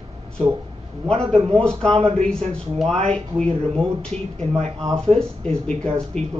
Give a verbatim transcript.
So one of the most common reasons why we remove teeth in my office is because people